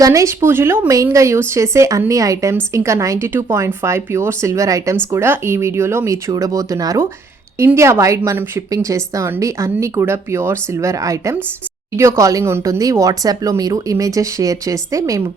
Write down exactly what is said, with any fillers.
గణేష్ పూజలో మెయిన్గా యూస్ చేసే అన్ని ఐటమ్స్ ఇంకా ninety two point five pure silver items కూడా ఈ వీడియోలో మీరు చూడబోతున్నారు. ఇండియా వైడ్ మనం షిప్పింగ్ చేస్తామండి. అన్నీ కూడా pure silver items. Video calling ఉంటుంది. వాట్సాప్లో మీరు ఇమేజెస్ షేర్ చేస్తే మేము